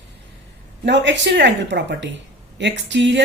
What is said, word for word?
Now exterior angle property. Exterior